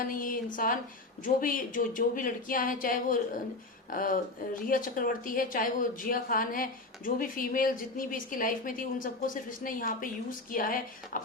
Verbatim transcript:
ये इंसान जो भी जो जो भी लड़कियां हैं, चाहे वो रिया चक्रवर्ती है, चाहे वो जिया खान है, जो भी फीमेल जितनी भी इसकी लाइफ में थी, उन सबको सिर्फ इसने यहाँ पे यूज किया है।